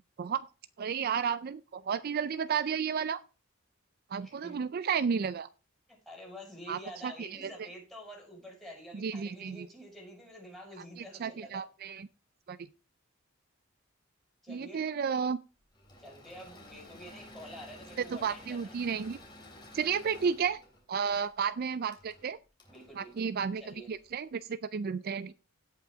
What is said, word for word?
बहुत। अरे यार आपने तो बहुत ही जल्दी बता दिया ये वाला। आपको तो बिल्कुल टाइम नहीं लगा। अरे बस यही आप याद अच्छा आ गई खेले कि वैसे। सफेद तो और ऊपर से हरी की जी जी खाने जी पीने की जी। चीजें चली थी, मेरा दिमाग उसी की काफी तरफ अच्छा चला खेला गया। आपने। सॉरी। ये चलिए फिर अ, चलते हैं, अब मेरे को भी है ना एक कॉल आ रहा है तो मेरे इससे को तो बहुत टाइम बातें लग रहा होती ही है। रहेंगी। चलिए फिर ठीक है, अ, बाद में बात करते हैं। बिल्कुल बिल्कुल, बाकी बाद में कभी चलिए। खेलते हैं, फिर से कभी मिलते हैं।